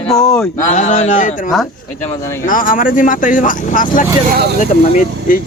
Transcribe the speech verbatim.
কই না না না আমার যে মাত্রা পাঁচ লাখ টাকা দিতাম না আমি